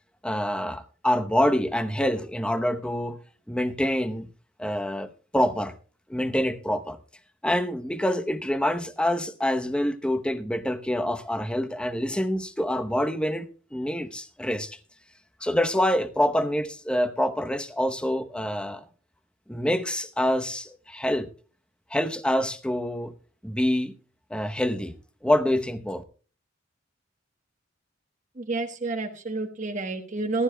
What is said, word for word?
uh, our body and health in order to maintain uh, proper maintain it proper. And because it reminds us as well to take better care of our health and listens to our body when it needs rest. So that's why proper needs uh, proper rest also uh, makes us help helps us to be uh, healthy. What do you think more? Yes, you are absolutely right. You know,